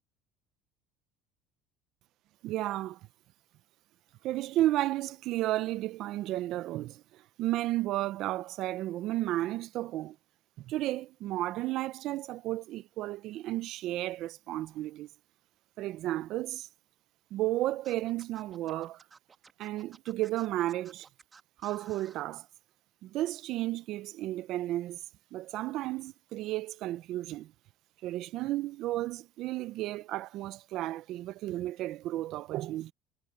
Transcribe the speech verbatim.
Yeah, traditional values clearly define gender roles. Men worked outside and women managed the home. Today, modern lifestyle supports equality and shared responsibilities. For examples, both parents now work and together manage household tasks. This change gives independence but sometimes creates confusion. Traditional roles really gave utmost clarity but limited growth opportunity.